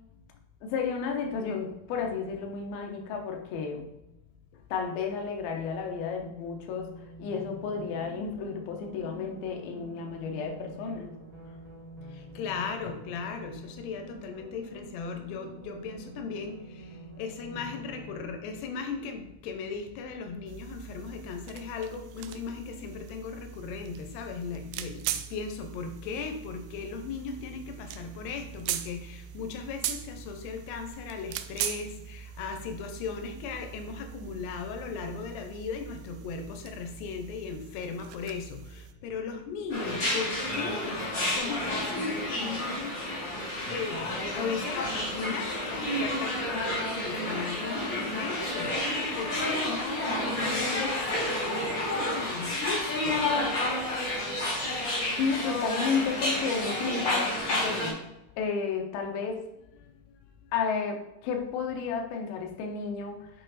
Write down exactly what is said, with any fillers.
Sería una situación, por así decirlo, muy mágica porque tal vez alegraría la vida de muchos y eso podría influir positivamente en la mayoría de personas. Claro, claro, eso sería totalmente diferenciador. Yo, yo pienso también, esa imagen, recurre, esa imagen que, que me diste de los niños enfermos de cáncer es algo, es una imagen que siempre tengo recurrente, ¿sabes? La, pienso, ¿por qué? ¿Por qué los niños tienen que pasar por esto? Porque muchas veces se asocia el cáncer al estrés, a situaciones que hemos acumulado a lo largo de la vida y nuestro cuerpo se resiente y enferma por eso. Pero los niños, ¿por qué? Eh, tal vez, eh, ¿qué podría pensar este niño